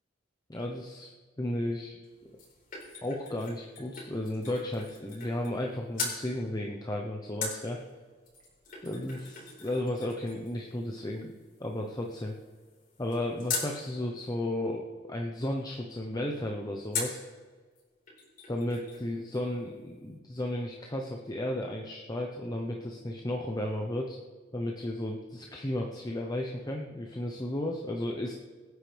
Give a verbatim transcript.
Ja, das finde ich auch gar nicht gut. Also in Deutschland, wir haben einfach nur deswegen wegen Tage und sowas, ja. Das ist, also was okay, nicht nur deswegen, aber trotzdem. Aber was sagst du so zu einem Sonnenschutz im Weltall oder sowas, damit die Sonne, die Sonne nicht krass auf die Erde einstrahlt und damit es nicht noch wärmer wird, damit wir so das Klimaziel erreichen können? Wie findest du sowas? Also ist